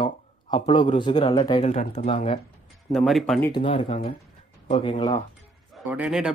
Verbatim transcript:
Apollo குரூஸுக்கு நல்ல title run தந்தாங்க. இந்த மாதிரி பண்ணிட்டு தான் இருக்காங்க. ஓகேங்களா? உடனே